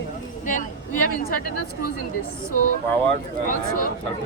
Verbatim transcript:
Then we have inserted the screws in this. So powered, uh, also